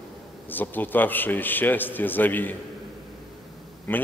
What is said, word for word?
заплутавшее счастье зови.